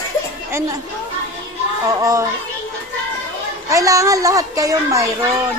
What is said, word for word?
And, oo. Kailangan lahat kayo mayroon.